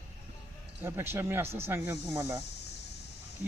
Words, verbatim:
त्यापेक्षा मी असं सांगेन तुम्हाला